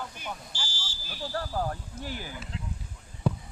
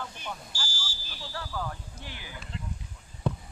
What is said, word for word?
No to dawaj, nie jedź.